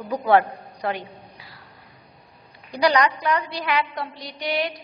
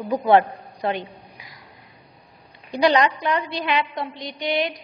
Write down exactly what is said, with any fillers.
bookworms, sorry. In the last class we have completed